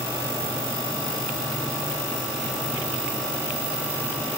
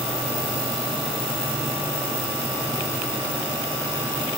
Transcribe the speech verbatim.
(no speech)